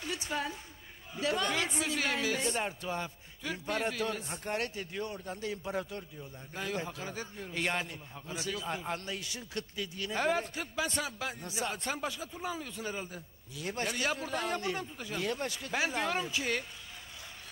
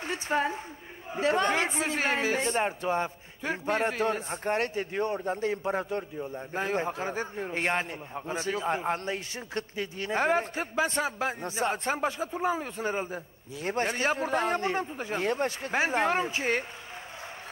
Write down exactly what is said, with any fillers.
Lütfen. Devam etsin İbrahim Bey. Ne kadar tuhaf. Türk İmparator müziğimiz. Hakaret ediyor, oradan da imparator diyorlar. Ben yok, hakaret etmiyorum. E yani bu anlayışın kıt dediğine evet, göre... Evet kıt, ben sana... Ben, ya, sen başka türlü anlıyorsun herhalde. Niye başka yani türlü ya buradan anlayayım? Ya buradan tutacağım. Niye başka türlü Ben diyorum anlayayım? ki...